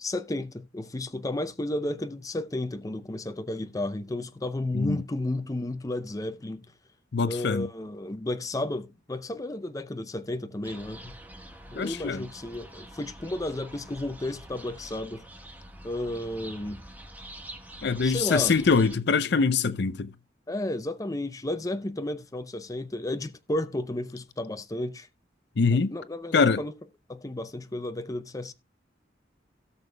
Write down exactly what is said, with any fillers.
setenta. Eu fui escutar mais coisa da década de setenta, quando eu comecei a tocar guitarra. Então eu escutava Hum, muito, muito, muito Led Zeppelin. boto fé. ah, Black Sabbath. Black Sabbath é da década de setenta também, não é? Eu Eu acho que é. imagino que sim. Foi tipo uma das épocas que eu voltei a escutar Black Sabbath. Ahn, É, desde sei lá. sessenta e oito, praticamente setenta. É, exatamente. Led Zeppelin também é do final de sessenta. É, Deep Purple também fui escutar bastante. Uhum. Na, na verdade, Cara, parando pra pensar, tem bastante coisa da década de sessenta.